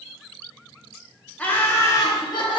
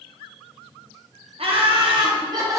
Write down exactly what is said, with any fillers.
(no speech)